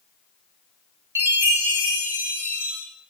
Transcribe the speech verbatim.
(no speech)